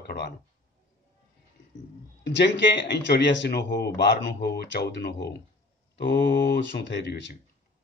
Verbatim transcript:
કરવાનું. જેમ કે અહીં ચોર્યાસી નો હો, બાર નો હો, ચૌદ નો હો, તો શું થઈ રહ્યું છે?